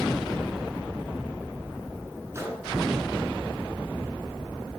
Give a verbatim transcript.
(no speech)